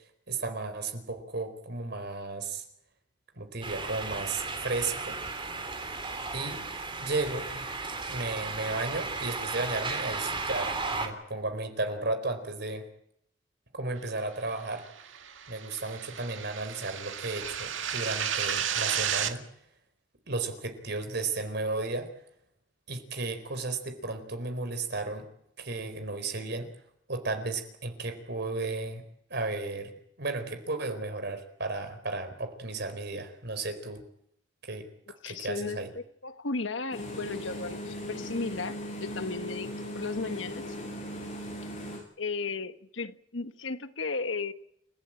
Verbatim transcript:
está más, un poco como más, ¿cómo te diría? Como más fresco. Y llego, me, me baño y después de bañarme, ahí sí ya me pongo a meditar un rato antes de como empezar a trabajar. Me gusta mucho también analizar lo que he hecho durante la semana, los objetivos de este nuevo día y qué cosas de pronto me molestaron que no hice bien o tal vez en qué pude haber, bueno, en qué puedo mejorar para, para optimizar mi día. No sé tú qué, qué, qué haces Suena ahí. espectacular. Bueno, yo hago algo súper similar. Yo también medito por las mañanas. Eh, yo siento que